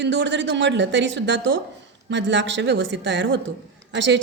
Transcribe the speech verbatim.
बिंदूवर जरी तो मढलं तरीसुद्धा तो मधला अक्षर व्यवस्थित तयार होतो. असे